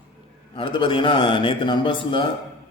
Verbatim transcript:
அடுத்து பார்த்தீங்கன்னா நேற்று நம்பர்ஸில்